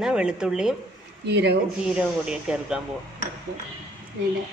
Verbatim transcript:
വെളുത്തുള്ളിയും ജീരകവും ജീരകവും കൂടിയൊക്കെ ചേർക്കാൻ പോകും.